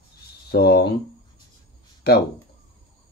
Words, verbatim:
สองเก้า